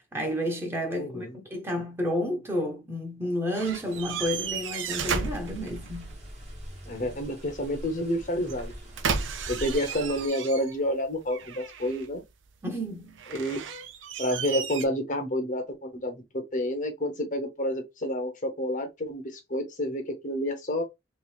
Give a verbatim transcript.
Aí vai chegar e vai comer o que tá pronto, um, um lanche, alguma coisa, daí não adianta de nada mesmo. É pensamentos industrializados. Eu peguei essa mania agora de olhar no rótulo das coisas, né? E pra ver a quantidade de carboidrato, a quantidade de proteína. E quando você pega, por exemplo, sei lá, um chocolate ou um biscoito, você vê que aquilo ali é só